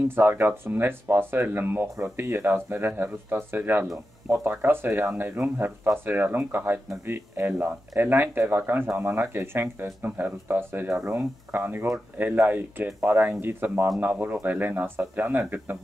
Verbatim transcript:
Զարգացումներ սպասել են Մոխրոտի երազները հեռուստասերիալում։ Մոտակա սերիալներում հեռուստասերիալում կհայտնվի Էլլան։ Էլլային տևական ժամանակ է չենք տեսնում հեռուստասերիալում, քանի որ Էլլայի կերպարային գիծը մարմնավորող Էլեն Ասատրյանը գտնվում